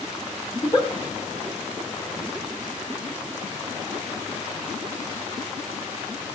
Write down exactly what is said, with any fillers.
(no speech)